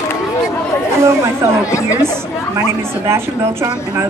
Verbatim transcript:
Hello, my fellow peers. My name is Sebastian Beltran, and I